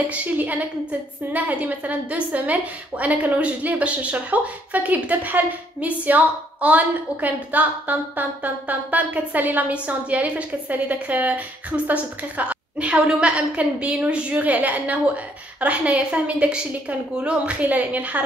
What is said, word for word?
داكشي اللي انا كنت نتسنى هذه مثلا دو سيمين وانا كنوجد ليه باش نشرحه، فكيبدا بحال ميسيون اون وكنبدا طن طن طن طن طن كتسالي لا ميسيون ديالي. فاش كتسالي داك خمسطاش دقيقه نحاولوا ما امكن نبينوا الجوري على انه راه حنايا فاهمين داكشي اللي كنقولوه من خلال يعني الحركه